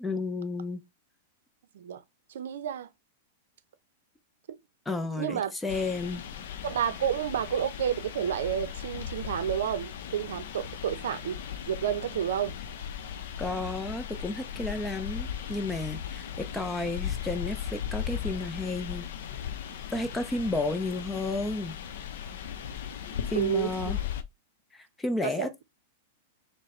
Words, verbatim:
Ừm. Gì nhỉ? Chưa nghĩ ra. Ờ, Nhưng để mà xem. mà bà cũng bà cũng ô kê với cái thể loại, ờ, trinh trinh thám, đúng không? Trinh thám tội tội phạm, giật gân các thứ không? Có, tôi cũng thích cái đó lắm, nhưng mà để coi trên Netflix có cái phim nào hay hông. Tôi hay coi phim bộ nhiều hơn. Phim, Ừm, ơ, phim bà lẻ. sẽ